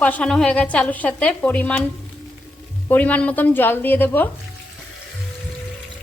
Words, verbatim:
কষানো হয়ে গেছে আলুর সাথে, পরিমাণ পরিমাণ মতন জল দিয়ে দেব।